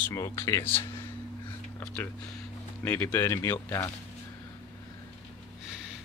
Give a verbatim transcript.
smoke clears after nearly burning me up down.